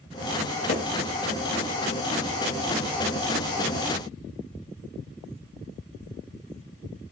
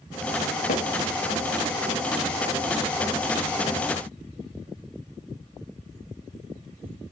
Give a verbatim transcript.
(no speech)